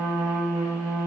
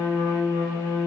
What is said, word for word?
(no speech)